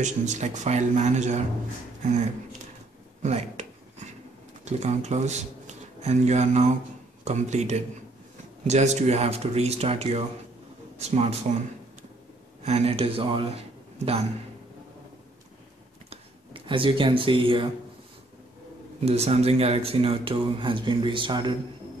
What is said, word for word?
like file manager, and right, click on close, and you are now completed. Just you have to restart your smartphone and it is all done. As you can see here, the Samsung Galaxy Note two has been restarted.